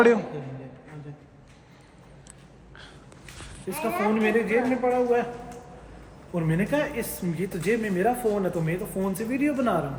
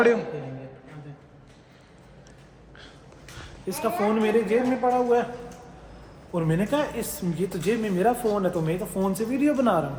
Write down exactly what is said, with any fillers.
इसका फोन मेरे जेब में पड़ा हुआ है और मैंने कहा इस ये तो जेब में मेरा फोन है तो मैं तो फोन से वीडियो बना रहा हूँ।